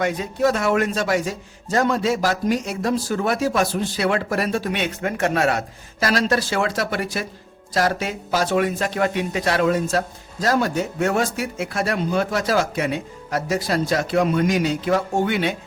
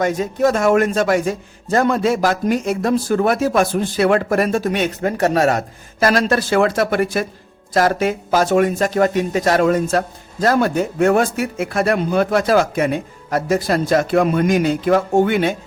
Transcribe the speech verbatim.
पाहिजे किंवा दहा ओळींचा पाहिजे, ज्यामध्ये बातमी एकदम सुरुवातीपासून शेवटपर्यंत तुम्ही एक्सप्लेन करणार आहात. त्यानंतर शेवटचा परिच्छेद चार ते पाच ओळींचा किंवा तीन ते चार ओळींचा, ज्यामध्ये व्यवस्थित एखाद्या महत्त्वाच्या वाक्याने, अध्यक्षांच्या किंवा म्हणीने किंवा ओवीने